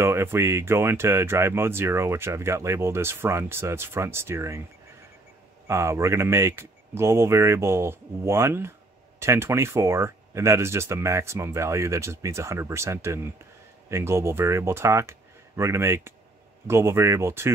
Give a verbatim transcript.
So if we go into drive mode zero, which I've got labeled as front, so that's front steering, uh, we're going to make global variable one ten twenty-four, and that is just the maximum value. That just means one hundred percent in, in global variable talk. We're going to make global variable two